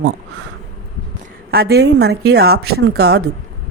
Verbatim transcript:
అదేమి మనకి ఆప్షన్ కాదు.